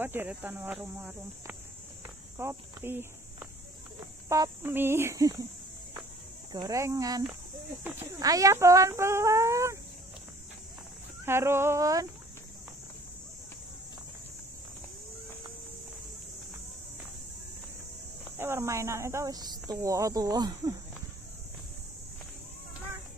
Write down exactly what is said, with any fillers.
Deretan warung-warung kopi, pop mie, gorengan. Ayah pelan-pelan, Harun. Eh permainan itu wis tua-tua.